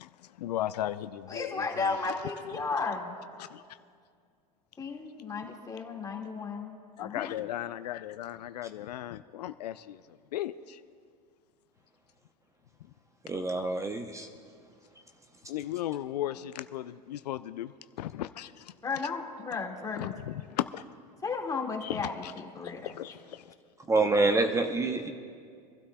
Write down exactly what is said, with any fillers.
Go outside and hit this. It's right there on my P C R. See, ninety-seven, ninety-one. I got that line, I got that line, I got that line. Well, I'm ashy as a bitch. Look at her ace. Nigga, we don't reward shit you supposed to, you supposed to do. Bro, don't, bro, bro. Tell your homeboy stay out this shit for real. Come on, man. That's, you,